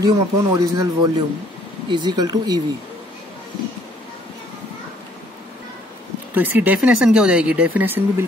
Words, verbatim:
Volume upon original volume is equal to E V। तो इसकी definition क्या हो जाएगी? डेफिनेशन भी